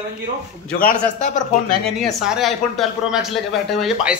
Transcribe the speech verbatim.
जुगाड़ सस्ता है पर फोन महंगे नहीं है। सारे आईफोन ट्वेल्व प्रो मैक्स लेके बैठे हुए ये भाई